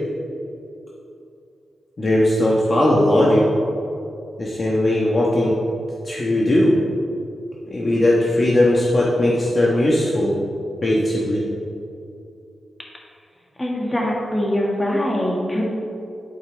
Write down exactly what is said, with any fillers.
Dreams don't follow logic, they simply walking through do. Maybe that freedom is what makes them useful creatively. Exactly, you're right.